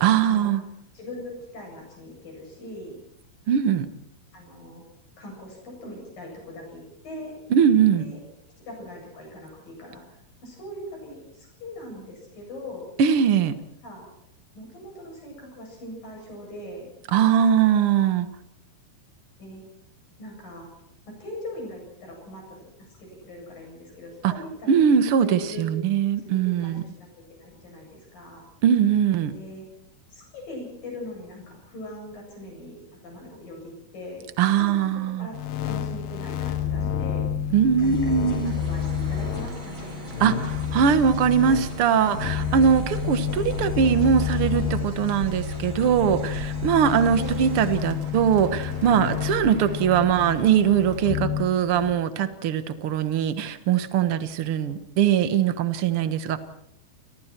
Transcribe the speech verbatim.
ああ。自分の行きたい街に行けるし、うん。あの観光スポットも行きたいとこだけ行って、うんうん。で行きたくないとか行かなくていいから、まあ、そういう旅好きなんですけど、ええ。さあ、もともとの性格は心配性で、ああ。ね、なんか、まあ、添乗員が言ったら困った時助けてくれるからいいんですけど、一あ、人う旅ってん、そうそうですよいうね。う責任感ん。しなきゃいけないじゃないですか。うんうん。で、好きで行ってるのになんか不安が常に頭の中でよぎって、そんなことかあら楽しみてない感じがして、ー、うー何かいいアドん。バイスいただけますかね。あ、はい、わかりました。あの、結構一人旅もされるってことなんですけど、まあ、あの、一人旅だと、まあ、ツアーの時は、まあね、いろいろ計画がもう立ってるところに申し込んだりするんでいいのかもしれないんですが、